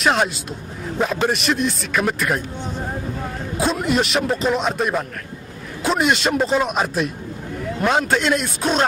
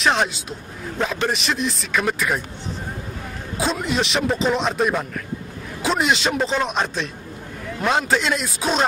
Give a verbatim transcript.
shahaysto wax barashadiisi kama tagay kun iyo shan boqol oo arday baan kun iyo shan boqol oo arday maanta inay isku